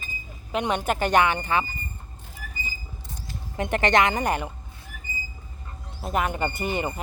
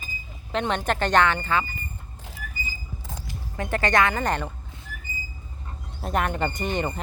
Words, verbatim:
เป็นเหมือนจักรยานครับเป็นจักรยานนั่นแหละลูกจักรยานอยู่กับที่ลูก